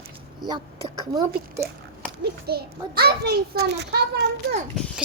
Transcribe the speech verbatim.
Yaptık mı? Bitti. Bitti. Aferin sana, kazandın.